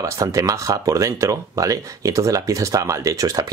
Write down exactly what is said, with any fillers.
bastante maja por dentro, ¿vale? Y entonces la pieza estaba mal. De hecho, esta pieza